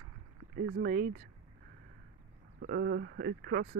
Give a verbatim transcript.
is made. Uh, it crosses